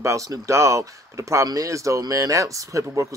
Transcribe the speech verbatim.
about Snoop Dogg. But the problem is, though, man, that paperwork was